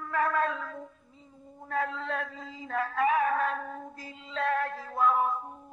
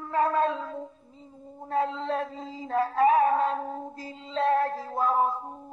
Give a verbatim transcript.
إنما المؤمنون الذين آمنوا بالله ورسوله